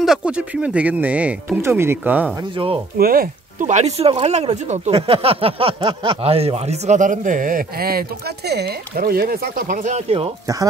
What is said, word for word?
다 꽃이 피면 되겠네. 동점이니까. 아니죠. 왜? 또 마리수라고 하려고 그러지 너 또. 아이 마리수가 다른데. 에이 똑같아. 그럼 얘네 싹 다 방생할게요. 하나